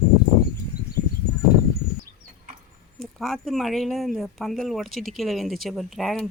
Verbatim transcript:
இந்த காற்று மழையில் இந்த பந்தல் உடச்சிட்டு கீழே விழுந்துச்சு. அப்புறம் ட்ராகன்